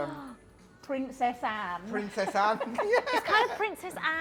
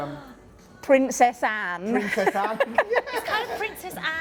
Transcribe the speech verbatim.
Um, Princess Anne. Princess Anne. It's kind of Princess Anne.